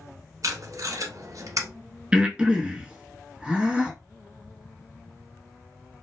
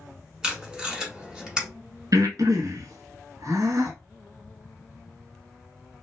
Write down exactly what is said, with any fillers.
(no speech)